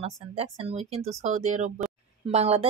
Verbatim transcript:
আছেন দেখছেন মুই কিন্তু সৌদি আরব বাংলাদেশ